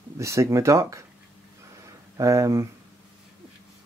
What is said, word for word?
the Sigma Dock. Um,